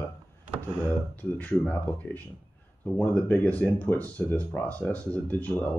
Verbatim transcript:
to the to the Trume application. So one of the biggest inputs to this process is a digital